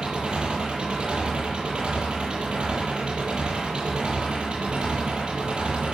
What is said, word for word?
(no speech)